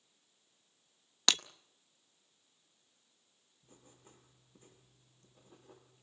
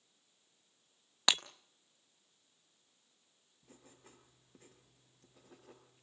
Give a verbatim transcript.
(no speech)